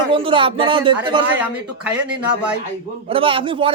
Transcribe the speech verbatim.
বন্ধুরা আপনারা দেখতে পাচ্ছেন আমি একটু খাইয়ে নি না ভাই। আরে ভাই আপনি